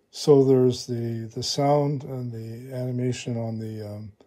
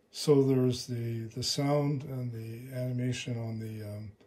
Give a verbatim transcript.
So there's the, the sound and the animation on the um,